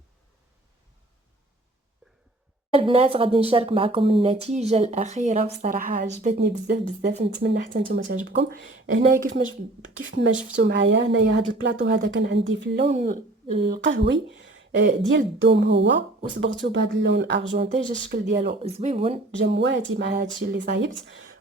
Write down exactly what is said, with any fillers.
البنات غادي نشارك معكم النتيجه الاخيره. بصراحه عجبتني بزاف بزاف، نتمنى حتى نتوما تعجبكم. هنايا كيف ما كيف ما شفتوا معايا، هنايا هذا البلاطو هذا كان عندي في اللون القهوي ديال الدوم هو، وصبغته بهذا اللون ارجونتي، جا الشكل ديالو زويون، جا مواتي مع هذا الشيء اللي صايبت.